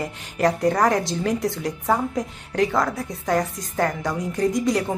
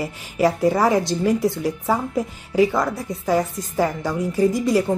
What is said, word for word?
e atterrare agilmente sulle zampe, ricorda che stai assistendo a un incredibile